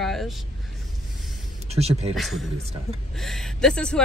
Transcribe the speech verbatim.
Trisha Paytas would do stuff. This is who